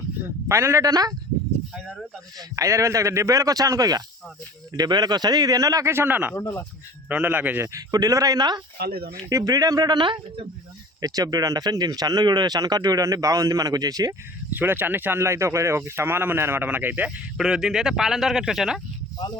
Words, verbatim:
Final rate అన్నా ఐదారు వేలు తగ్గుతుంది. డెబ్బై వేలకు వచ్చా అనుకో, ఇక డెబ్బై వేలకు వస్తుంది. ఇది ఎన్నో లాక్ వేసి ఉండనా? రెండో లాక్ వేసి. ఇప్పుడు డెలివరీ అయిందా? ఈ బ్రీడ్ ఏం బ్రీడ్ అన్నా? హెచ్ఎఫ్ బ్రీడ్ అంట ఫ్రెండ్స్. దీని చన్ను చూడ చనకట్టు చూడండి బాగుంది. మనకు వచ్చేసి చూడొచ్చు అన్ని చన్నులు అయితే ఒక ఒక సమానం ఉన్నాయి అనమాట మనకైతే. ఇప్పుడు దీని అయితే పాలెంత వరకు వచ్చానా?